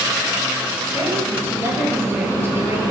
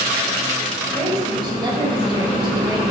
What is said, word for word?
Thank you. So definitely, I need to relate